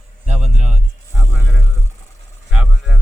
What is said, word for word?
दहा पंधरा